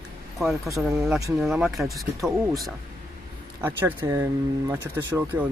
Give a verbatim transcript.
qua nel caso dell'accendere la macchina c'è scritto U S A, a certe, a certe soluzioni